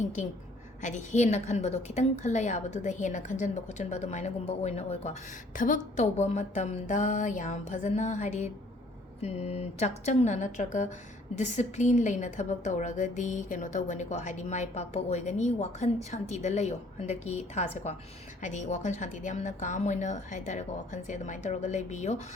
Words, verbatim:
thinking hadi hena khanbado kitang khalla yabadu da hena khanjan ba khochan ba do maina gumba oina oi ko thabak tawba matam da yam phajana hadi chakchang na natraga discipline leina thabak tawraga di keno tawgani ko hadi mai pakpa oigani wakhan shanti da layo handaki tha se ko hadi wakhan shanti da yamna kam oina haidare ko wakhan se admai tawraga lebiyo